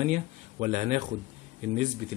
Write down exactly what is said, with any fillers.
ولا هناخد نسبة